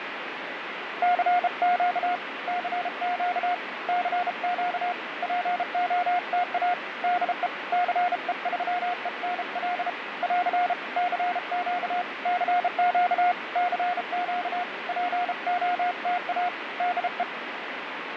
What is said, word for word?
(no speech)